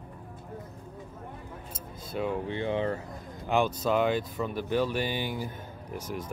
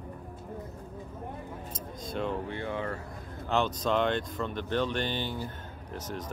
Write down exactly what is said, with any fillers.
So we are outside from the building. This is the